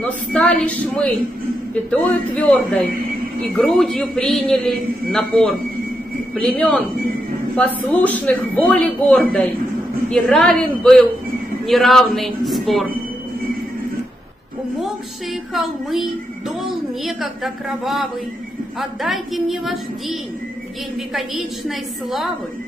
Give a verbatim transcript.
Но стали ж мы пятою твердой и грудью приняли напор племен, послушных воле гордой, и равен был неравный спор. Умолкшие холмы, дол некогда кровавый, отдайте мне ваш день, в день вековечной славы,